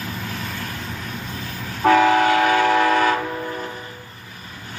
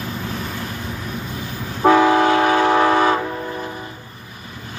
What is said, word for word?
(no speech)